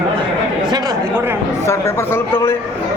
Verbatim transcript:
Sir paper ಸ್ವಲ್ಪ ತಗೊಳ್ಳಿ.